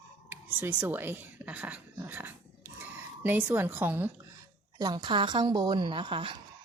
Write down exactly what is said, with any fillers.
สวยๆนะคะนะคะในส่วนของหลังคาข้างบนนะคะ